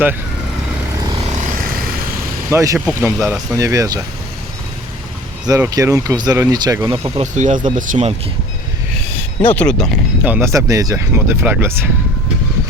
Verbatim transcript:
No i się pukną zaraz, no nie wierzę. Zero kierunków, zero niczego, no po prostu jazda bez trzymanki. No trudno. O, następny jedzie, młody Fragless.